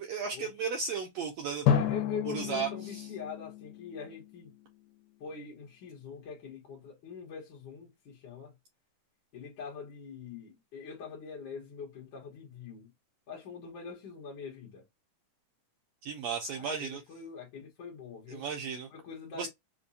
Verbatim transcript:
Eu acho que ele mereceu um pouco, né? Eu, eu, por usar. Tão viciado assim que a gente foi um xis um, que é aquele contra um versus um, que se chama. Ele tava de. Eu tava de Enes e meu primo tava de Dio. Acho que foi um dos melhores xis um da minha vida. Que massa, imagino. Aquele foi, aquele foi bom, viu? Imagino. Foi coisa da... Você...